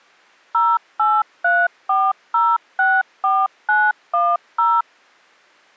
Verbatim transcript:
(no speech)